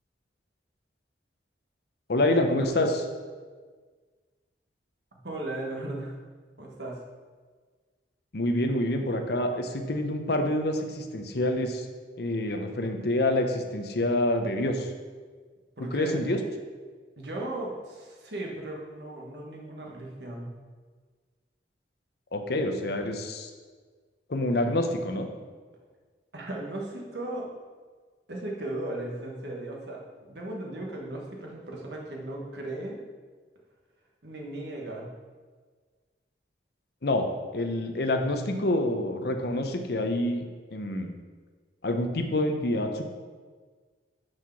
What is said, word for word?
Hola, Ilan, ¿cómo estás? Hola, Eduardo. ¿Cómo estás? Muy bien, muy bien. Por acá estoy teniendo un par de dudas existenciales eh, referente a la existencia de Dios. ¿Tú crees en Porque Dios? yo sí, pero no, no ninguna religión. Ok, o sea, eres como un agnóstico, ¿no? Agnóstico es el que duda de la existencia de Dios. O sea, tengo entendido que agnóstico es la persona que no cree ni niega. No, el, el agnóstico reconoce que hay em, algún tipo de entidad